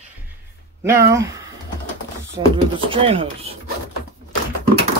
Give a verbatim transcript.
Now, let's undo this drain hose.